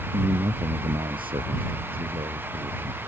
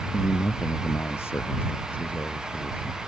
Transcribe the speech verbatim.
You know some of the nine seven zero solutions.